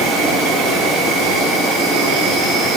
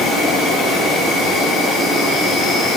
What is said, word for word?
(no speech)